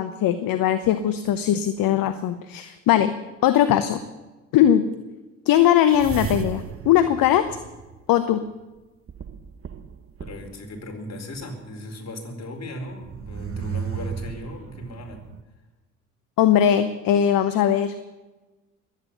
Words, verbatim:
C. Me parece justo, sí, sí, tienes razón. Vale, otro caso. ¿Quién ganaría en una pelea? ¿Una cucaracha o tú? Pero ¿qué pregunta es esa? Es bastante obvia, ¿no? Entre una cucaracha y yo, ¿quién va a ganar? Hombre, eh, vamos a ver.